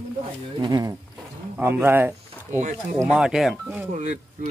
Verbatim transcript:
อืมอำไรโอมาแท่ง